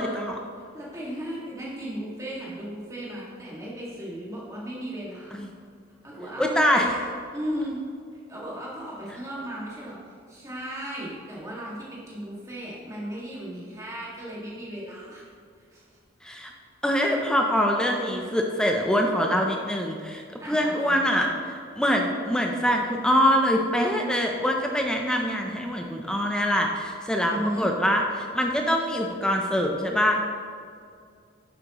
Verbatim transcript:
ตลอดแล้วไปห้างนั่งกินบุฟเฟ่ต์สั่งเป็นบุฟเฟ่ต์มาแต่ไม่ไปซื้อบอกว่าไม่มีเวลาอุ้ยตายอืมก็บอกว่าเขาออกไปข้างนอกมาไม่ใช่หรอใช่แต่ว่าร้านที่ไปกินบุฟเฟ่ต์มันไม่ได้อยู่ในห้างก็เลยไม่มีเวลาเอ้ยพอพอเรื่องนี้เสร็จอ้วนขอเล่านิดนึงก็เพื่อนอ้วนอ่ะเหมือนเหมือนแฟนคุณอ้อเลยเป๊ะเลยอ้วนก็ไปแนะนำงานให้เหมือนคุณอ้อเนี่ยแหละเสร็จแล้วปรากฏว่ามันก็ต้องมีอุปกรณ์เสริมใช่ปะ